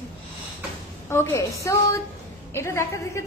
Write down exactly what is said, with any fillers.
ওকে, so এটা দেখা দেখে